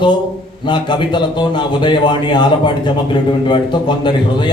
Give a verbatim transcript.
నా కవితలతో నా ఉదయవాణి ఆలపాటి చమకులటువంటి వాటితో కొందరి హృదయ